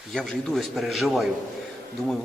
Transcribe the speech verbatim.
Я вже йду, весь переживаю. Думаю,